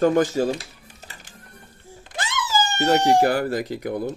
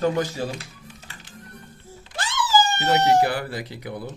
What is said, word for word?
Tamam başlayalım. Bir dakika, bir dakika oğlum.